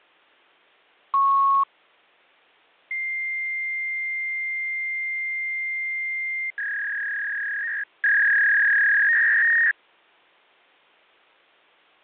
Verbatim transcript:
(no speech)